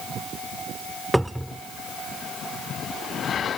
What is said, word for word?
(no speech)